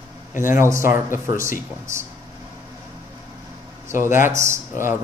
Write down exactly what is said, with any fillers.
and then it'll start the first sequence. So that's uh,